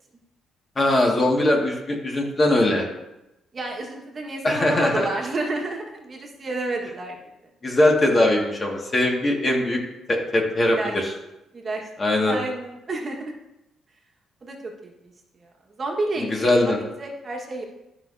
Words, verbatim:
Ha, zombiler üzgün, üzüntüden öyle. Yani üzüntüden insan olamadılar. Virüs yenemediler gibi. Güzel tedaviymiş ama. Sevgi en büyük te- te- İlaç. terapidir. İlaçtır. Aynen. Aynen. O da çok ilginçti ya. Zombiyle ilgili Güzeldi. yapabilecek her şey